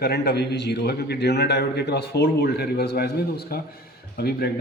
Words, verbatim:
current अभी भी zero है, क्योंकि ड्रेन डायोड के क्रॉस फोर वोल्ट है रिवर्स बायस में, तो उसका अभी ब्रेकडाउन